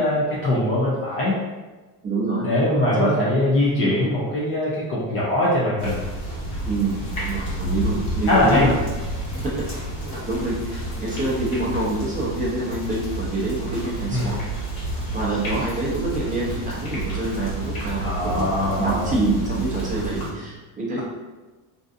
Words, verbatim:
Ơ, cái thùng ở bên phải Đúng rồi, để mà có chính xác. thể di chuyển một cái, a, cái cục nhỏ ở trên màn hình. Ừm, đúng rồi, đồng ý luôn. Mình Khá là nghĩ hay. là đúng rồi, ngày xưa thì cái món đồ mới xuất đầu tiên trên máy tính bởi vì đấy một cái viên thành Ừm. sỏi, và lần đó anh ấy cũng rất ngạc nhiên khi tải cái trò chơi về lúc mà cũng, ơ, bảo Ờ. trì trong cái trò chơi đấy. Mình thấy